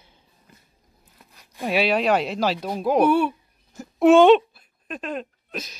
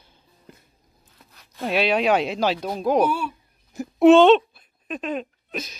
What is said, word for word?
Oj, oj, oj, oj, nagy dongó. Uh. Uh.